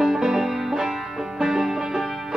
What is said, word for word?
(no speech)